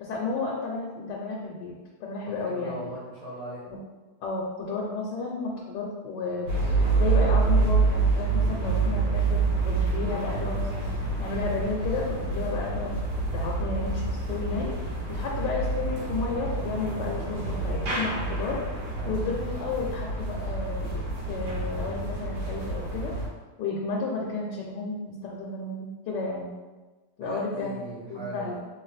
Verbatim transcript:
بس عموما بتعملها بتعملها في البيت، بتعملها طب حلو قوي حلو ده يعني. والله، ما شاء الله عليك. او خضار مثلا، نحط خضار وزي بقى العظم الفوق بتاع الفراخ مثلا، لو احنا في الاخر بنشويها بقى اللي هو نعملها بانيه كده، بنشويها بقى العظم يعني مش مستوي نهائي، نحط بقى يستوي في ميه ويعمل بقى الشوربه بتاعتنا مع الخضار، ويضربوا من الاول يتحط بقى في اواني مثلا ثلج او كده، ويجمدوا، وبعد كده نشيلهم نستخدم منهم كده يعني. في لا الاوقات الجاهزه دي حاجة، سهله.